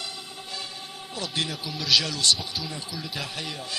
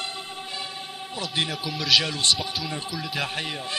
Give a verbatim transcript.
رديناكم رجال وسبقتونا كل تحية.